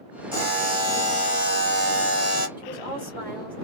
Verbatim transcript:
It was all smiles.